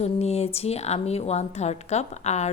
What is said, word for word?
নিয়েছি আমি one third cup আর